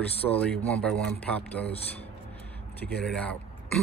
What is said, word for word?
Slowly, one by one, pop those to get it out.